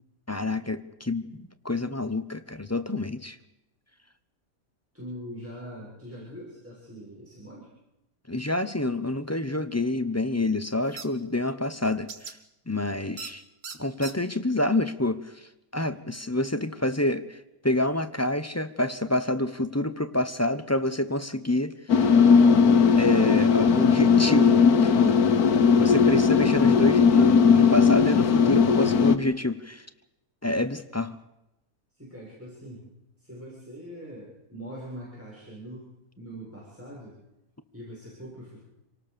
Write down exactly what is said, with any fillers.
Caraca, que coisa maluca, cara, totalmente. Tu já, tu já viu esse, esse, esse mod? Já assim, eu, eu nunca joguei bem ele, só tipo, dei uma passada. Mas completamente bizarro, tipo, ah, se você tem que fazer, pegar uma caixa, passa- passar do futuro pro passado pra você conseguir é, algum objetivo. Tipo, você precisa mexer nos dois, no, no passado e no futuro pra conseguir um objetivo. É, é bizarro. Se, cara, tipo assim, se você move uma caixa no, no passado e você for pro futuro,